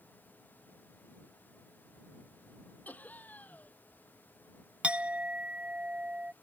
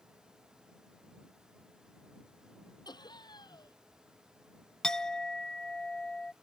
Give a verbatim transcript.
(no speech)